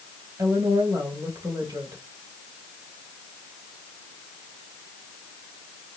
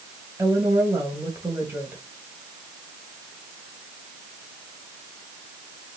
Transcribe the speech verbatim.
Eleanor Lowe looked belligerent.